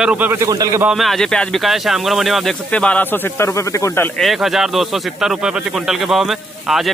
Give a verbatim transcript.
रुपए प्रति कुंटल के भाव में आज प्याज बिका है श्यामगढ़ मंडी में। आप देख सकते हैं बारह सौ सत्तर रुपए प्रति कुंटल, एक हजार दो सौ सत्तर रुपए प्रति कुंटल के भाव में आज